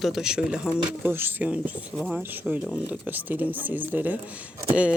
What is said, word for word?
Burada da şöyle hamur porsiyoncusu var. Şöyle onu da göstereyim sizlere. Ee,